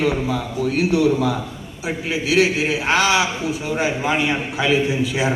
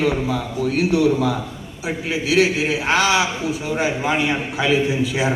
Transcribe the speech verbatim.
ઇન્દોરમાં કોઈ ઇન્દોરમાં એટલે ધીરે ધીરે આખું સૌરાષ્ટ્ર વાણિયાનું ખાલી થઈને શહેર